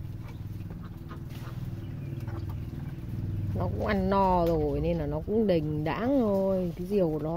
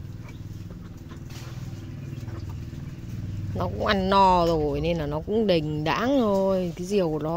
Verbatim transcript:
Nó cũng ăn no rồi nên là nó cũng đình đãng thôi. Cái diều của nó